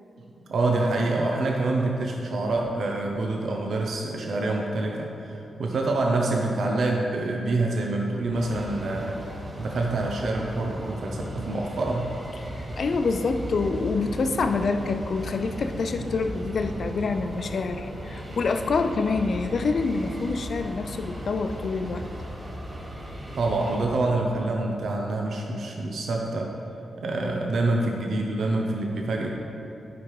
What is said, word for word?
اه، دي حقيقة. واحيانا كمان بتكتشف شعراء آه، جدد او مدارس شعرية مختلفة، وتلاقي طبعا نفسك بتتعلق ب- بيها، زي ما بتقولي مثلا آه، دخلت على الشعر الحر والفلسفة مؤخرا. أيوة بالظبط، و- وبتوسع مداركك وتخليك تكتشف طرق جديدة للتعبير عن المشاعر والأفكار كمان. يعني ده غير إن مفهوم الشعر نفسه بيتطور طول الوقت. طبعا، وده طبعا اللي بيخليها ممتعة، انها مش مش مش ثابتة، آه، دايما في الجديد ودايما في اللي بيفاجئ.